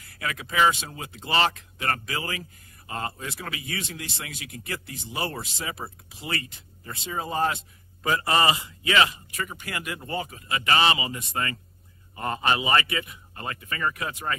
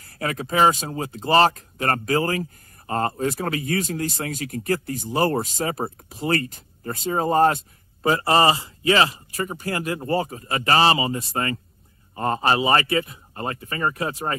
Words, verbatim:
and a comparison with the Glock that I'm building. Uh, it's going to be using these things. You can get these lower separate, complete. They're serialized. But uh, yeah, trigger pin didn't walk a dime on this thing. Uh, I like it. I like the finger cuts right